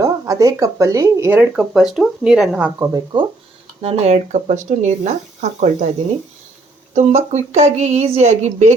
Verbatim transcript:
ಅದೇ ಕಪ್ಪಲ್ಲಿ ಎರಡು ಕಪ್ಪಷ್ಟು ನೀರನ್ನು ಹಾಕ್ಕೋಬೇಕು. ನಾನು ಎರಡು ಕಪ್ಪಷ್ಟು ನೀರನ್ನ ಹಾಕ್ಕೊಳ್ತಾ ಇದ್ದೀನಿ. ತುಂಬ ಕ್ವಿಕ್ಕಾಗಿ ಈಸಿಯಾಗಿ ಬೇಗ